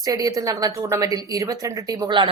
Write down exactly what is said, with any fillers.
സ്റ്റേഡിയത്തിൽ നടന്ന ടൂർണമെന്റിൽ ഇരുപത്തിരണ്ട് ടീമുകളാണ്